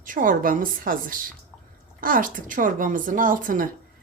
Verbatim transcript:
çorbamız hazır. Artık çorbamızın altını